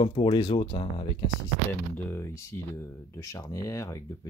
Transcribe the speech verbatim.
Comme pour les autres, hein, avec un système de, ici de, de charnière, avec de petits